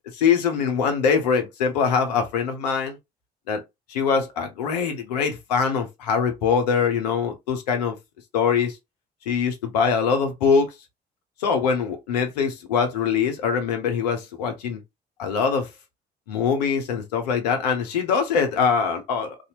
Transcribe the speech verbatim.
see something one day. For example, I have a friend of mine that she was a great, great fan of Harry Potter, you know, those kind of stories. She used to buy a lot of books. So when Netflix was released, I remember he was watching a lot of movies and stuff like that. And she does it. Uh, uh,